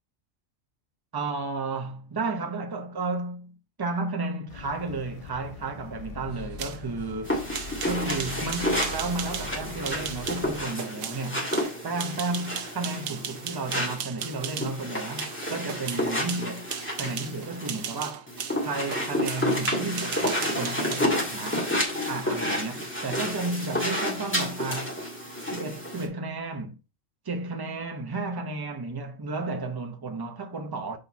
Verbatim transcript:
เอ่อได้ครับได้ก็ก็การนับคะแนนคล้ายกันเลยคล้ายคล้ายกับแบดมินตันเลยก็คือก็คือมันแล้วมันแล้วแต่แต้มที่เราเล่นเนาะก็คือส่วนใหญ่แล้วเนี่ยแต้มแต้มคะแนนสูงสุดที่เราจะนับกันเนี่ยที่เราเล่นเนาะส่วนใหญ่นะก็จะเป็นยี่สิบเอ็ดคะแนนยี่สิบเอ็ดก็คือเหมือนกับว่าใครคะแนนถึงยี่สิบคนก็จะชนะอ่าอะไรอย่างเงี้ยแต่ก็จะแบบที่ต้องแบบอ่าสิบเอ็ดสิบเอ็ดคะแนนเจ็ดคะแนนห้าคะแนนอย่างเงี้ยแล้วแต่จำนวนคนเนาะถ้าคนต่อ